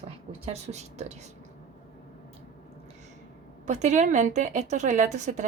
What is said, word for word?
a escuchar sus historias. Posteriormente, estos relatos se